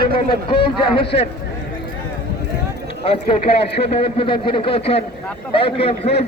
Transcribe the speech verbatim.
মোহাম্মদ কৌজা হোসেন আজকে খেলার শুভ উদ্বোধন যিনি করেছেন